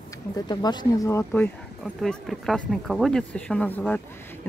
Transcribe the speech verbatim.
Вот эта башня золотой, то есть прекрасный колодец, еще называют